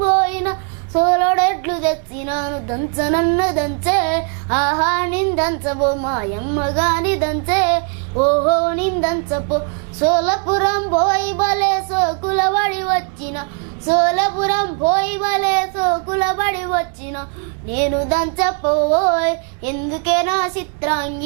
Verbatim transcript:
పోయిన సోలడెడ్లు తెచ్చినాను దంచనన్న దంచే ఆహా నిందంచబో మాయమ్మ గాని దంచే ఓహో నిందంచపో సోలపురం పోయి బలే సోకులబడి వచ్చిన సోలపురం పోయి బలే సోకులబడి వచ్చిన నేను దంచపోయ్ ఎందుకే నా చిత్రాంగి